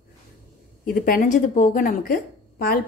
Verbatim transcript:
இது பெனஞ்சது போக நமக்கு பால்